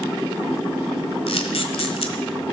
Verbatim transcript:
(no speech)